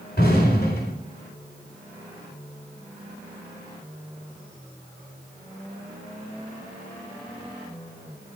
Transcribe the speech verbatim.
(no speech)